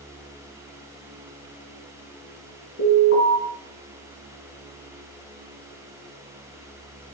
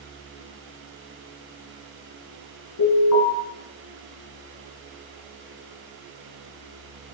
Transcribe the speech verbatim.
(no speech)